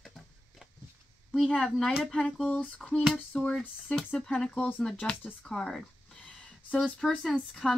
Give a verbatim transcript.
We have Knight of Pentacles, Queen of Swords, Six of Pentacles, and the Justice card. So this person's coming